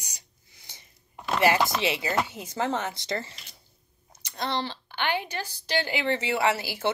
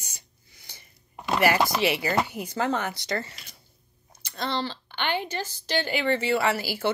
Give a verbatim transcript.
That's Jaeger. He's my monster. Um, I just did a review on the Eco